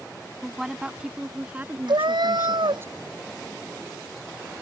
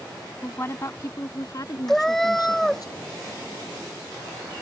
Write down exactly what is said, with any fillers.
But what about people who haven't natural friendship yet?